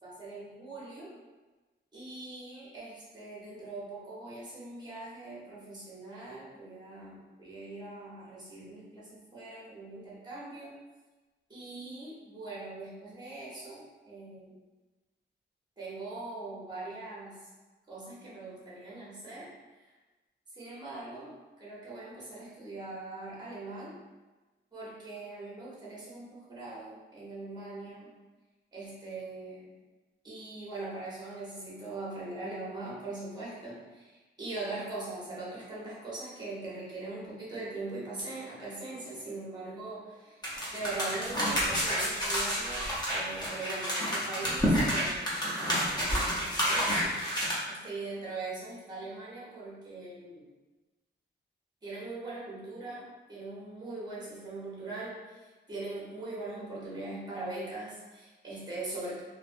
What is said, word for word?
va a ser en julio. Y este, dentro de poco voy a hacer un viaje profesional, voy a, voy a ir a, a recibir mis clases fuera, con un intercambio. Y bueno, después de eso, eh, tengo varias cosas que me gustaría hacer. Sin embargo, creo que voy a empezar a estudiar alemán porque a mí me gustaría hacer un posgrado en Alemania. Este, y bueno, para eso necesito aprender alemán, por supuesto. Y otras cosas, hacer otras tantas cosas que, que requieren un poquito de tiempo y paciencia. Sin embargo, de verdad, y dentro de eso está Alemania porque tiene muy buena cultura, tiene un muy buen sistema cultural, tiene muy buenas oportunidades para becas, este, sobre